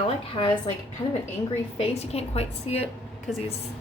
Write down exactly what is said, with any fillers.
Alec has like kind of an angry face. You can't quite see it because he's